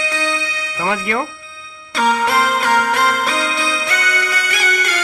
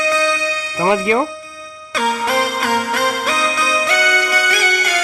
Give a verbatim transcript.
समझ गए हो?